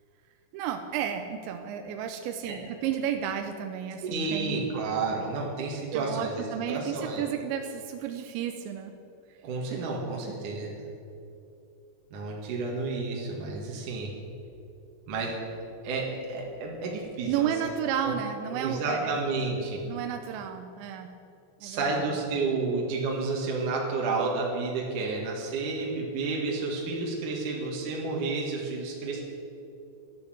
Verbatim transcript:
Não, é, então, eh, eu acho que, assim, É. depende da idade também, assim, Sim, tem claro. Não, tem situações e divórcio também eu tenho situações. certeza que deve ser super difícil, né. Com ce não, com certeza. Não, tirando isso, mas assim, mas é é é é difícil, Não é assim, natural, como né, não é um é exatamente. não é natural. É, é Sai do verdade. seu, digamos assim, o natural da vida que é nascer, viver, ver seus filhos crescer, você morrer, seus filhos cres